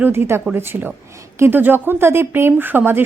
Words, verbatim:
বিরোধিতা করেছিল, কিন্তু যখন তাদের প্রেম সমাজে